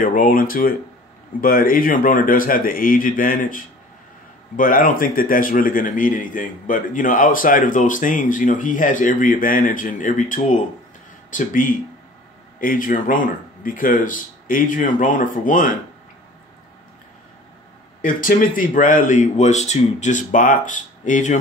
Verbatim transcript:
a role into it. But Adrian Broner does have the age advantage. But I don't think that that's really going to mean anything. But, you know, outside of those things, you know, he has every advantage and every tool to beat Adrian Broner. Because Adrian Broner, for one, if Timothy Bradley was to just box Adrian